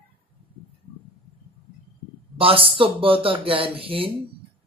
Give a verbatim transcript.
বাস্তবতা জ্ঞানহীন